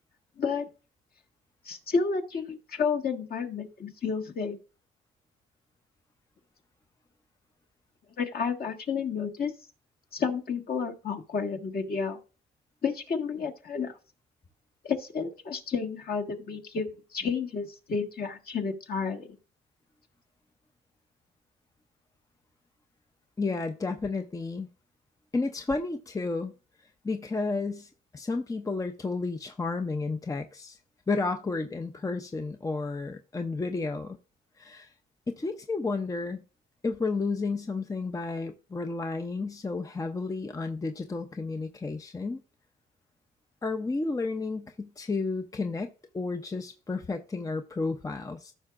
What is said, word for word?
but still let you control the environment and feel safe. But I've actually noticed some people are awkward on video, which can be a turnoff. It's interesting how the medium changes the interaction entirely. Yeah, definitely. And it's funny too, because some people are totally charming in text, but awkward in person or on video. It makes me wonder if we're losing something by relying so heavily on digital communication. Are we learning c- to connect or just perfecting our profiles?